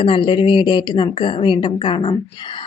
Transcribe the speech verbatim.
നല്ലൊരു വീഡിയോ ആയിട്ട് നമുക്ക് വീണ്ടും കാണാം.